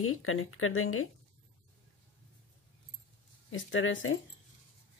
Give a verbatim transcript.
ही connect कर देंगे इस तरह से।